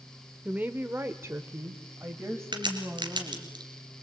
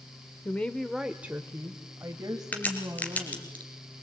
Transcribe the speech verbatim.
You may be right, Turkey, I dare say you are right.